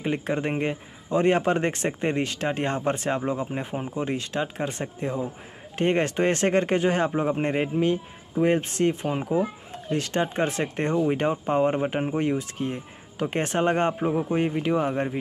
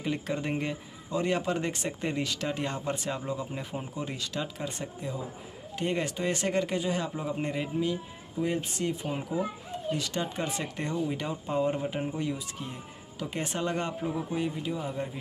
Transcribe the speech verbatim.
Click कर देंगे और यहाँ पर देख सकते हैं रीस्टार्ट, यहाँ पर से आप लोग अपने फ़ोन को रीस्टार्ट कर सकते हो। ठीक है, तो ऐसे करके जो है आप लोग अपने रेडमी ट्वेल्व सी फ़ोन को रिस्टार्ट कर सकते हो विदाउट पावर बटन को यूज़ किए। तो कैसा लगा आप लोगों को ये वीडियो? अगर